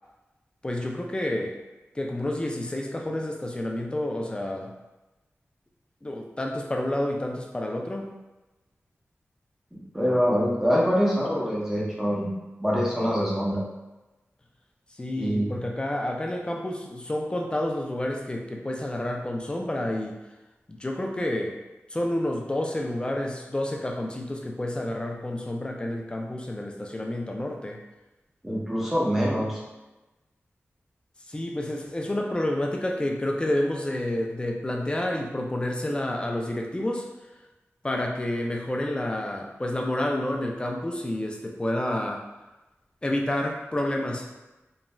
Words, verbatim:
Pues yo creo que, que como unos dieciséis cajones de estacionamiento, o sea, no, tantos para un lado y tantos para el otro. Pero hay varios árboles, de hecho, en varias zonas de sombra. Sí, Y porque acá, acá en el campus son contados los lugares que, que puedes agarrar con sombra y yo creo que son unos doce lugares, doce cajoncitos que puedes agarrar con sombra acá en el campus en el estacionamiento norte. incluso menos. Sí, pues es, es una problemática que creo que debemos de, de plantear y proponérsela a los directivos para que mejoren la, pues la moral, ¿no? En el campus y este, pueda evitar problemas.